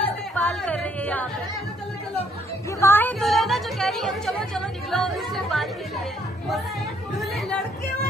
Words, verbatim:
इस्तेमाल कर रही है यहाँ पे। ये वाहिद दुल्हन है जो कह रही है चलो चलो निकलो इस्तेमाल के लिए।